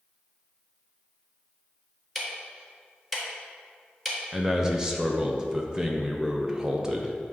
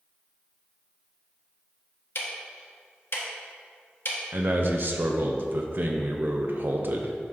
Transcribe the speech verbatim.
And as he struggled, the thing we rode halted.